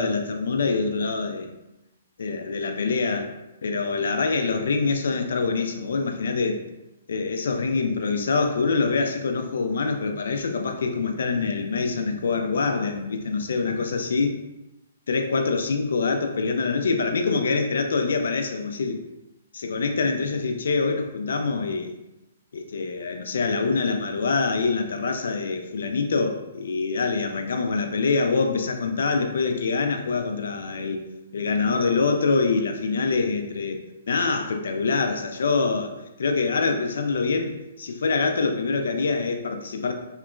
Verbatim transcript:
de la ternura y de un lado de, de, de la pelea. Pero la verdad que los rings eso deben estar buenísimos. Vos imaginate eh, esos rings improvisados que uno los ve así con ojos humanos, pero para ellos capaz que es como estar en el Madison Square Garden, ¿viste? No sé, una cosa así, tres, cuatro, cinco gatos peleando a la noche, y para mí como que deben esperar todo el día para eso, como decir, se conectan entre ellos y dicen, che, hoy nos juntamos y, este, no sé, a la una de la madrugada ahí en la terraza de fulanito, y dale, arrancamos con la pelea, vos empezás con tal, después el que gana juega contra el, el ganador del otro, y la final es entre... Nada, espectacular, o sea, yo creo que ahora pensándolo bien, si fuera gato lo primero que haría es participar